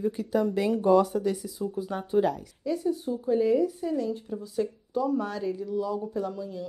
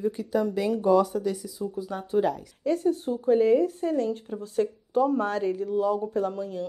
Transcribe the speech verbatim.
que também gosta desses sucos naturais. Esse suco ele é excelente para você tomar ele logo pela manhã